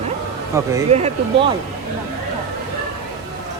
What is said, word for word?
Okay. You have to boil.